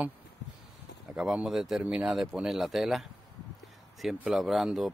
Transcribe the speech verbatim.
Acabamos de terminar de poner la tela, siempre labrando